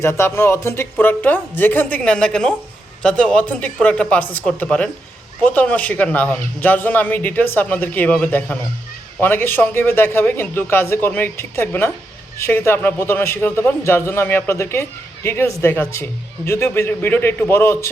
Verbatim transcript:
যাতে আপনার অথেন্টিক প্রোডাক্টটা যেখান থেকে নেন না কেন যাতে অথেন্টিক প্রোডাক্টটা পারচেস করতে পারেন, প্রতারণার শিকার না হন। যার জন্য আমি ডিটেলস আপনাদেরকে এভাবে দেখানো। অনেকে সংক্ষেপে দেখাবে কিন্তু কাজে কর্মে ঠিক থাকবে না, সেক্ষেত্রে আপনারা প্রতারণার শিকার হতে পারেন। যার জন্য আমি আপনাদেরকে ডিটেলস দেখাচ্ছি। যদিও ভিডিওটা একটু বড় হচ্ছে,